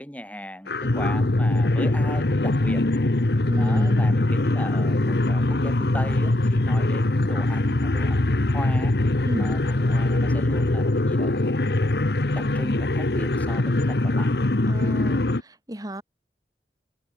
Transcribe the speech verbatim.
cái nhà hàng, cái quán mà với ai cũng đặc biệt. Đó, và mình nghĩ là ở một, ờ, quốc gia phương Tây á, khi nói đến đồ ăn mà đồ ăn Hoa á, ờ, Hoa nó sẽ luôn là cái gì đấy đặc trưng và khác biệt so với những phần còn lại. À, vậy hả?